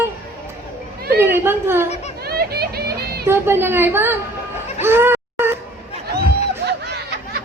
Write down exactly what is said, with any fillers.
เป็นยังไงบ้างเธอเธอเป็นยังไงบ้าง